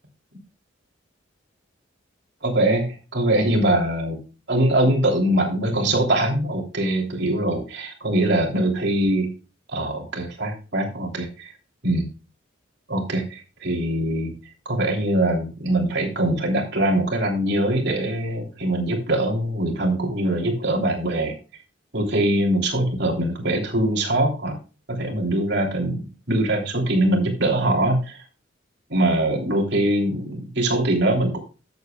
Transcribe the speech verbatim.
có vẻ có vẻ như bà ấn ấn tượng mạnh với con số tám. Ok, tôi hiểu rồi. Có nghĩa là đôi khi ờ ok, phát phát ok. Ừ, ok. Thì có vẻ như là mình phải cần phải đặt ra một cái ranh giới để khi mình giúp đỡ người thân cũng như là giúp đỡ bạn bè. Đôi khi một số trường hợp mình có vẻ thương xót, hoặc có thể mình đưa ra trên đưa ra số tiền để mình giúp đỡ họ, mà đôi khi cái số tiền đó mình